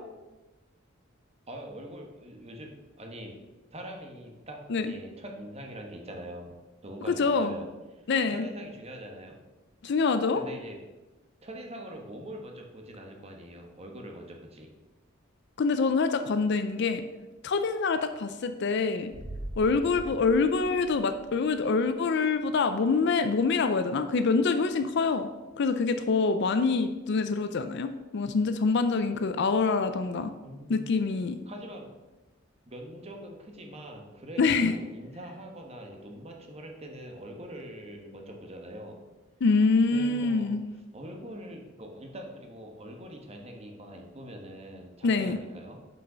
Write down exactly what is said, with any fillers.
아, 얼굴 요즘 아니 사람이 딱 네. 이제 첫인상이라는 게 있잖아요. 누군가를 보면 그죠? 네. 첫인상이 중요하잖아요. 근데 중요하죠? 이제 첫인상으로 몸을 먼저 보진 않을 거 아니에요. 얼굴을 먼저 보지. 근데 저는 살짝 관대인 게 첫인상을 딱 봤을 때 얼굴 얼굴도 맞 얼굴 얼굴보다 몸매 몸이라고 해야 되나? 그게 면적이 훨씬 커요. 그래서 그게 더 많이 눈에 들어오지 않아요? 뭔가 전체 전반적인 그 아우라라던가 느낌이. 하지만 면적은 크지만 그래도 인사하거나 이제 눈 맞춤을 할 때는 얼굴을 먼저 보잖아요. 그래서 음. 얼굴을 그 일단 그리고 얼굴이 잘생기거나 이쁘면은 장난 네. 아닐까요?